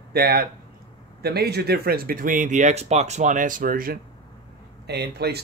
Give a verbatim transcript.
that the major difference between the Xbox One S version and PlayStation